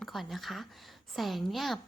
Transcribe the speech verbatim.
ก่อนนะคะแสงเนี่ย